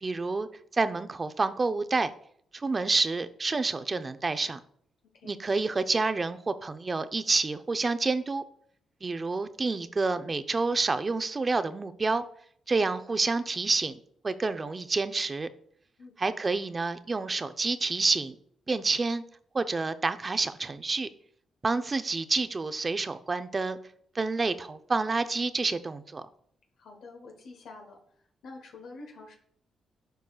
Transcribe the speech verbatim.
比如在门口放购物袋，出门时顺手就能带上。你可以和家人或朋友一起互相监督，比如定一个每周少用塑料的目标，这样互相提醒会更容易坚持。还可以呢，用手机提醒、便签或者打卡小程序，帮自己记住随手关灯、分类投放垃圾这些动作。好的，我记下了。那除了日常